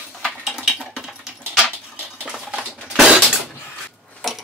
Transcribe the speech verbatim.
(no speech)